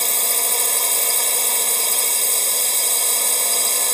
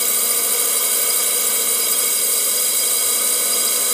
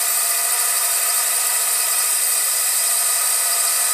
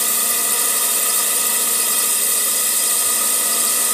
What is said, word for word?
(no speech)